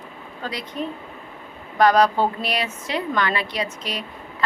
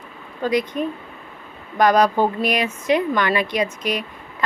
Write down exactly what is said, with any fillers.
তো দেখি বাবা ভোগ নিয়ে এসছে, মা নাকি আজকে